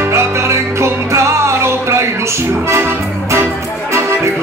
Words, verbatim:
Tratar de encontrar otra ilusión.